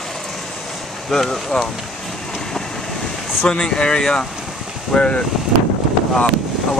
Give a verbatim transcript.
the um, swimming area where um, a